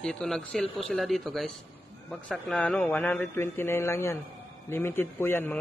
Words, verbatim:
Dito nag-sale po sila dito guys. Bagsak na ano, one twenty-nine lang yan. Limited po yan mga